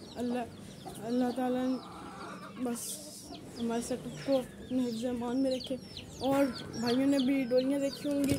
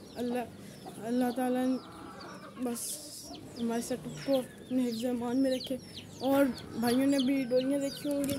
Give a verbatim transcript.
अल्लाह अल्लाह ताला बस हमारे सेटअप को अपने हिफ्ज़-ए-मान में रखे। और भाइयों ने भी डोरियाँ देखी होंगी,